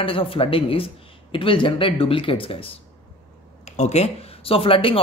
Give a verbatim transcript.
advantage of flooding is it will generate duplicates, guys. Okay, so flooding